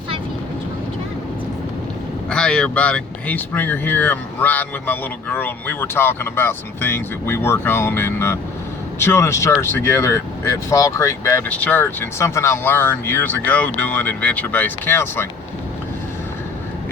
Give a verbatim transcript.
Hey everybody, Heath Springer here. I'm riding with my little girl and we were talking about some things that we work on in uh, children's church together at, at Fall Creek Baptist Church, and something I learned years ago doing adventure-based counseling